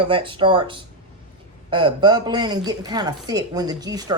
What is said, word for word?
So that starts uh, bubbling and getting kind of thick when the juice starts